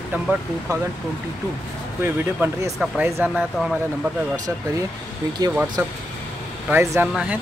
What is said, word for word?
सितंबर two thousand twenty two को ये video बन रही है। इसका प्राइस जानना है तो हमारे नंबर पर व्हाट्सएप करिए, क्योंकि ये व्हाट्सएप प्राइस जानना है